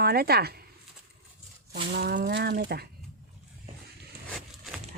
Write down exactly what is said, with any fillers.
นอได้จ้ะสองนองงามเลยจ้ะ